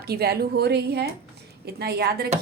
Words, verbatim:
की वैल्यू हो रही है, इतना याद रखिए।